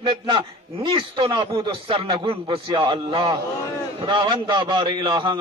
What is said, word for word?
निस्तो नाबूद sir नगून बस या अल्लाह खुदावंदा बार इलाहा